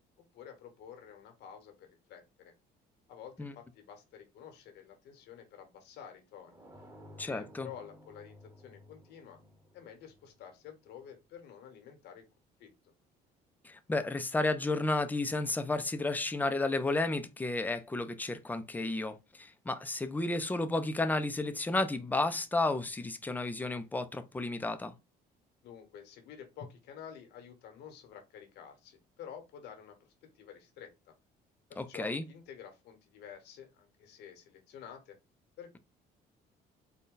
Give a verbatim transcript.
oppure a proporre una pausa per riflettere. A volte Mh, infatti basta riconoscere la tensione per abbassare i toni. Se certo. però la polarizzazione continua, è meglio spostarsi altrove per non alimentare il conflitto. Beh, restare aggiornati senza farsi trascinare dalle polemiche è quello che cerco anche io. Ma seguire solo pochi canali selezionati basta o si rischia una visione un po' troppo limitata? Dunque, seguire pochi canali aiuta a non sovraccaricarsi, però può dare una prospettiva ristretta. Ok, Perciò integra fonti diverse, anche se selezionate, per